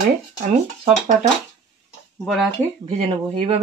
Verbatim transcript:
আমি সব কটা বড়াকে ভেজে নেব এইভাবে।